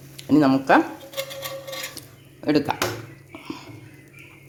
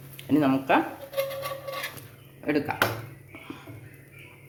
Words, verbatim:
ഇനി നമുക്ക് എടുക്കാം.